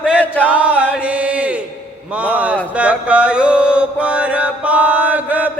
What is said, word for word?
બેચાડી મસ્તક ઉપર પાગ